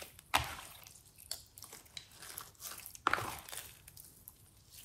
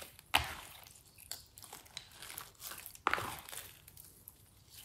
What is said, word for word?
(no speech)